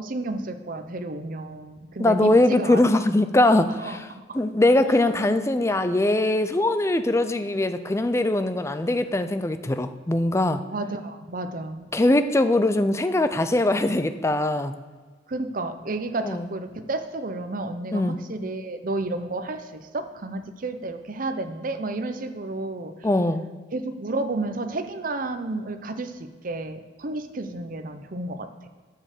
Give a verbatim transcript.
신경 쓸 거야, 데려오면. 근데 나 너 얘기 밉지가 않아. 들어보니까 내가 그냥 단순히 아, 얘 소원을 들어주기 위해서 그냥 데려오는 건 안 되겠다는 생각이 들어. 뭔가 맞아, 맞아. 계획적으로 좀 생각을 다시 해봐야 되겠다. 그러니까 애기가 자꾸 어, 이렇게 떼쓰고 이러면 언니가 응, 확실히 너 이런 거 할 수 있어? 강아지 키울 때 이렇게 해야 되는데? 막 이런 식으로 어. 계속 물어보면서 책임감을 가질 수 있게 환기시켜 주는 게 난 좋은 것 같아.